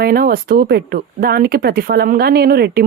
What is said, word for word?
అయినా వస్తువు పెట్టు, దానికి ప్రతిఫలంగా నేను రెట్టింపు